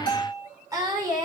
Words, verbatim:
Oh yeah.